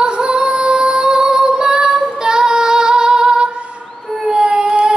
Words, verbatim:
home of the